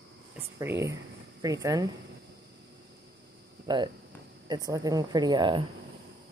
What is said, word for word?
It's pretty, pretty thin, but it's looking pretty, uh,